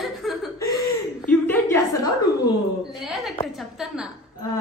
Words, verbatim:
Imitate చేస్తున్నావు నువ్వు. లేదక్క చెప్తాన్నా.